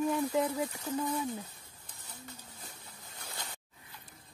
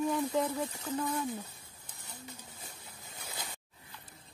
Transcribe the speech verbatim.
నేను పేరు పెట్టుకున్నావు అన్న